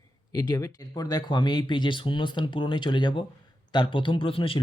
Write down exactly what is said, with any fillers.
এটি হবে। এরপর দেখো আমি এই পেজের শূন্যস্থান পূরণে চলে যাব। তার প্রথম প্রশ্ন ছিল